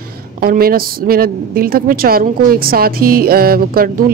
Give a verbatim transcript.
और मेरा मेरा दिल था कि मैं चारों को एक साथ ही वो कर दूँ,